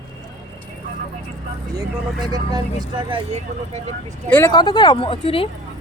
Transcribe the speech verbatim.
এগুলো প্যাকেট বিশ টাকা, এগুলো প্যাকেট বিশ টাকা। এগুলো কত করে চুড়ি?